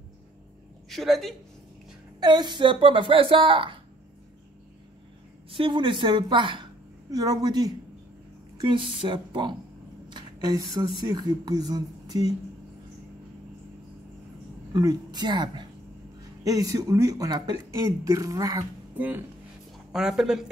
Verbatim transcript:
Je l'ai dit. Et c'est pour mes frères et sœurs. Si vous ne savez pas, je vais vous dire qu'un serpent est censé représenter le diable. Et ici, lui, on l'appelle un dragon. On l'appelle même